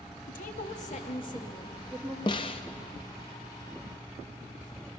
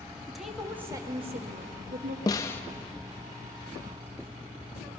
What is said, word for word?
The table was set in the sitting room, with Maria in front.